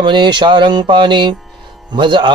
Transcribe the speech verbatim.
मने शारंग पाने मज